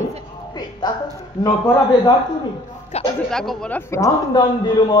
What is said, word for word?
Nokora bedar tuni. Kasi tako mo na fit. Ramdan di lumo.